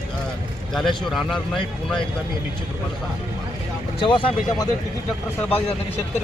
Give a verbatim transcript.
झाल्याशिवाय राहणार नाही. पुन्हा एकदा मी निश्चित रूपाने सांगतो. चव्हाण याच्यामध्ये किती ट्रॅक्टर सहभागी झाले आणि शेतकरी